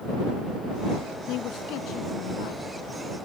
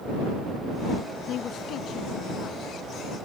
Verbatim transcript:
They were sketches.